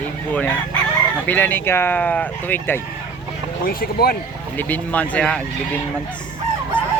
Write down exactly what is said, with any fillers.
Ibo niya. Napila ni ka tuig tay? Tuig si kabuan. eleven months ya, eleven months.